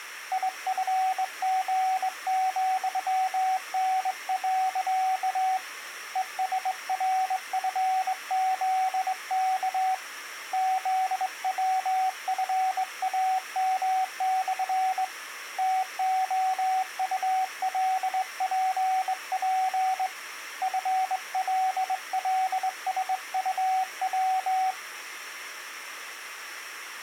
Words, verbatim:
(no speech)